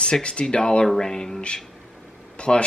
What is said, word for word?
sixty dollar range plus